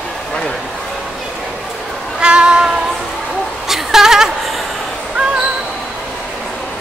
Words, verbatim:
Uh,